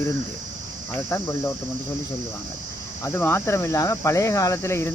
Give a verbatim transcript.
இருந்து அதைத்தான் வெள்ளோட்டம் என்று சொல்லி சொல்லுவாங்க. அது மாத்திரம் இல்லாமல் பழைய காலத்தில் இருந்து